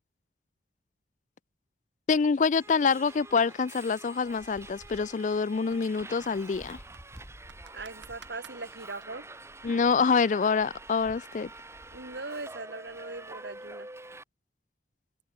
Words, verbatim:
Tengo un cuello tan largo que puedo alcanzar las hojas más altas, pero solo duermo unos minutos al día. Ah, eso está fácil, la jirafa. No, a ver, ahora, ahora usted. No, esa Laura no duerme, Yuna.